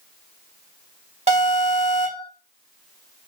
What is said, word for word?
(no speech)